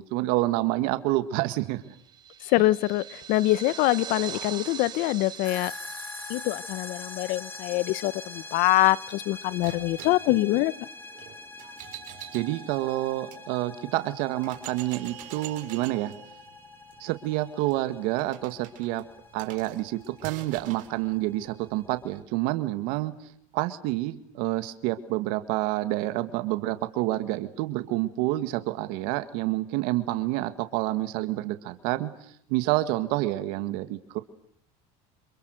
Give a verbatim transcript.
Cuman kalau namanya aku lupa sih. Seru seru. Nah, biasanya kalau lagi panen ikan gitu berarti ada kayak itu, acara bareng-bareng kayak di suatu tempat, terus makan bareng gitu atau gimana, Kak? Jadi kalau, eee, kita acara makannya itu gimana ya, setiap keluarga atau setiap area di situ kan nggak makan jadi satu tempat ya, cuman memang pasti, eee, setiap beberapa daerah be beberapa keluarga itu berkumpul di satu area yang mungkin empangnya atau kolamnya saling berdekatan. Misal contoh ya yang dari ke